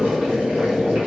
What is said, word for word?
(no speech)